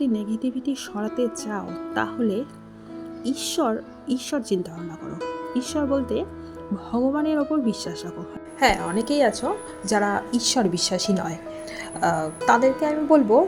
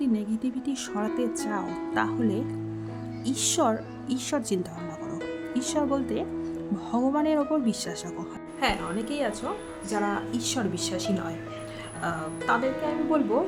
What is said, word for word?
Negativity সরাতে চাও তাহলে ঈশ্বর ঈশ্বর চিন্তা ভাবনা করো। ঈশ্বর বলতে ভগবানের ওপর বিশ্বাস রাখো। হ্যাঁ, অনেকেই আছো যারা ঈশ্বর বিশ্বাসী নয়, তাদেরকে আমি বলবো